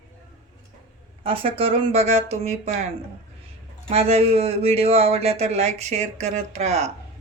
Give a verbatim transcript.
असं करून बघा तुम्ही पण. माझा व्हिडिओ आवडला तर लाईक शेअर करत राहा.